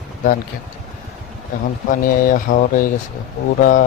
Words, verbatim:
ধান ক্ষেত এখন পানি আইয়া হাওর হয়ে গেছে পুরা।